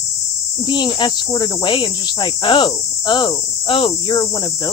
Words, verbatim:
being escorted away and just like, oh, oh, oh, you're one of those.